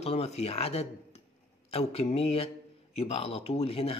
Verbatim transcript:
طالما في عدد او كميه يبقى على طول هنا